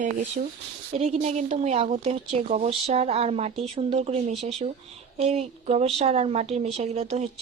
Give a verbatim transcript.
হয়ে গেছো এটা কিনা কিন্তু মুই আগতে হচ্ছে গোবর সার আর মাটি সুন্দর করে মেশাইছো এই গোবর সার আর মাটির মেশাগুলো তো হচ্ছে